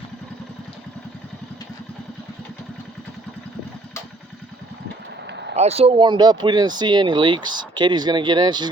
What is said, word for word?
Alright, so it warmed up. We didn't see any leaks. Katie's gonna get in. She's